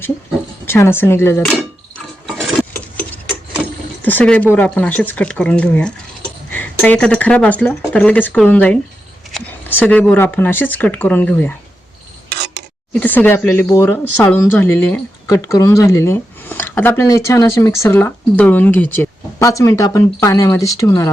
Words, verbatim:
छान असं निघलं जातं. तर सगळे बोर आपण असेच कट करून घेऊया. काही एखादं खराब असलं तर लगेच कळून जाईल. सगळे बोर आपण असेच कट करून घेऊया. इथे सगळे आपल्याला बोर साळून झालेले आहे, कट करून झालेले आहे. आता आपल्याला छान असे मिक्सरला दळून घ्यायचे. पाच मिनिटं आपण पाण्यामध्येच ठेवणार आहोत.